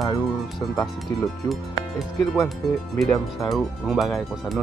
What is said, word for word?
Ça, c'est un petit lot. Est-ce qu'il va faire, mesdames, ça, on va comme ça?